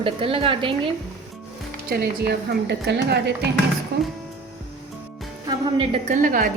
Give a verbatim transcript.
ढक्कन लगा देंगे। चले जी अब हम ढक्कन लगा देते हैं इसको। अब हमने ढक्कन लगा दिया।